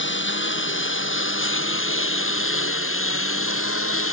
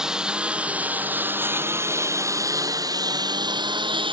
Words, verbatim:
(no speech)